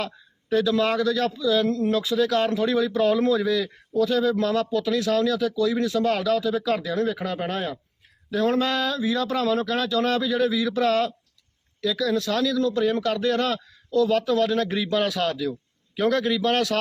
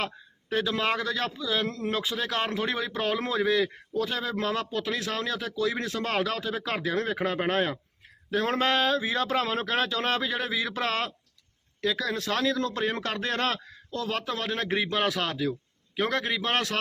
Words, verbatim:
ਤੇ ਦਿਮਾਗ ਦੇ ਜਾਂ ਨੁਕਸ ਦੇ ਕਾਰਨ ਥੋੜੀ ਬੜੀ ਪ੍ਰੋਬਲਮ ਹੋ ਜਾਵੇ, ਉੱਥੇ ਫਿਰ ਮਾਵਾਂ ਪੁੱਤ ਨਹੀਂ ਸਾਂਭਦੀਆਂ, ਉੱਥੇ ਕੋਈ ਵੀ ਨਹੀਂ ਸੰਭਾਲਦਾ, ਉੱਥੇ ਫਿਰ ਘਰਦਿਆਂ ਨੂੰ ਵੇਖਣਾ ਪੈਣਾ ਆ। ਤੇ ਹੁਣ ਮੈਂ ਵੀਰਾਂ ਭਰਾਵਾਂ ਨੂੰ ਕਹਿਣਾ ਚਾਹੁੰਦਾ ਵੀ ਜਿਹੜੇ ਵੀਰ ਭਰਾ ਇੱਕ ਇਨਸਾਨੀਅਤ ਨੂੰ ਪ੍ਰੇਮ ਕਰਦੇ ਆ ਨਾ, ਉਹ ਵੱਧ ਤੋਂ ਵੱਧ ਇਹਨਾਂ ਗਰੀਬਾਂ ਦਾ ਸਾਥ ਦਿਓ, ਕਿਉਂਕਿ ਗਰੀਬਾਂ ਦਾ ਸਾਥ